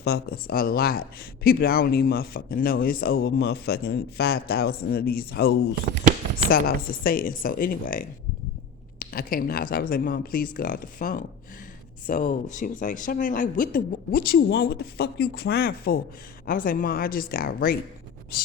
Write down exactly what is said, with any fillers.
motherfuckers a lot. People I don't even motherfucking know. It's over motherfucking five thousand of these hoes sellouts to Satan. So anyway, I came in the house. I was like, Mom, please get off the phone. So she was like, Charmaine, like, what the, what you want? What the fuck you crying for? I was like, Mom, I just got raped.